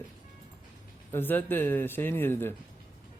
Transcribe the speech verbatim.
özellikle şeyin yeriydi.